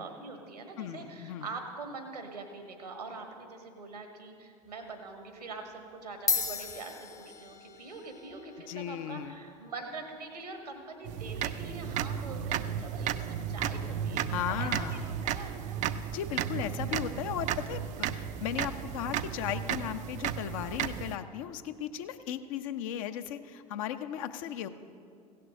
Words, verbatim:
नहीं होती है ना, जैसे हुँ, हुँ। आपको मन कर गया पीने का और आपने जैसे बोला कि मैं बनाऊँगी, फिर आप सब कुछ आ जाके बड़े प्यार से पूछते हो कि पियोगे, पियोगे? फिर सब आपका जी। मन रखने के लिए और कंपनी देने के लिए हाँ बोलते हैं, तो चलो एक सच्चाई तो थी, तो ऐसा हाँ। भी होता है अक्सर। जी, बिल्कुल ऐसा भी होता है और पता है ब मैंने आपको कहा कि चाय के नाम पे जो तलवारें निकल आती हैं, उसके पीछे ना एक रीज़न ये है, जैसे हमारे घर में अक्सर ये